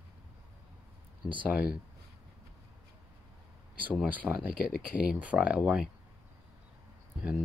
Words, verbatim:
And so it's almost like they get the key and throw it away. And